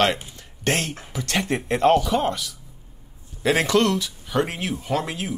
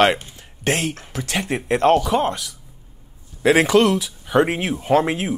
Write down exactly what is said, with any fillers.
Like, they protect it at all costs. That includes hurting you, harming you.